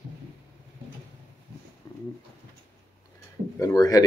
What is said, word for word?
Then we're heading